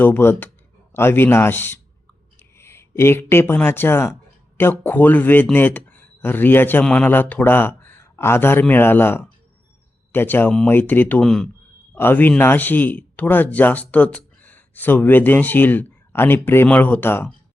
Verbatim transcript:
सोबत अविनाश. एकटेपणाच्या त्या खोल वेदनेत रियाच्या मनाला थोडा आधार मिळाला. त्याच्या मैत्रीतून अविनाशही थोडा जास्तच संवेदनशील आणि प्रेमळ होता.